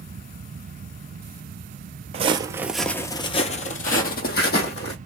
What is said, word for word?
(no speech)